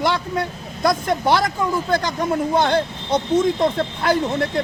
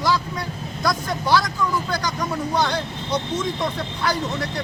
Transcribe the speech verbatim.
block में दस से बारह करोड़ रुपए का गबन हुआ है और पूरी तौर से फाइल होने के